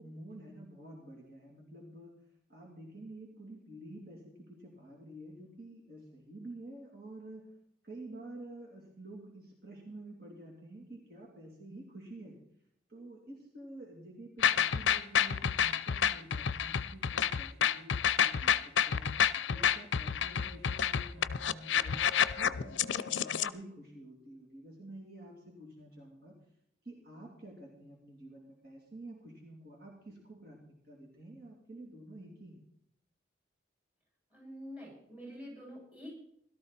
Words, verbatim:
मोल है ना बहुत बढ़ गया है। मतलब आप देखेंगे ये पूरी पीढ़ी ही पैसे के पीछे भाग रही है जो कि अ, सही भी है और कई बार अस लोग इस प्रश्न में भी पड़ जाते हैं कि क्या पैसे ही खुशी है? तो इस जगह पे काफ़ी लोग ये समस्या से पड़ जाते हैं कि क्या पैसे ही खुशी ला सकते हैं या क्या पैसे हमेशा इतना अ, होता है ना कि अभाव भी खुशी होती होगी। वैसे मैं ये आपसे पूछना चाहूँगा कि आप क्या करते हैं अपने जीवन में पैसे या खुशियों को? आप किसको प्राथमिकता देते हैं या आपके लिए दोनों एक ही हैं? अ, नहीं, मेरे लिए दोनों एक